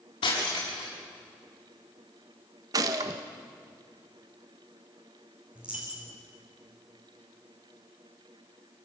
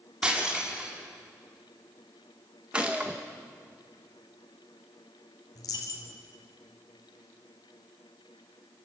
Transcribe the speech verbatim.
(no speech)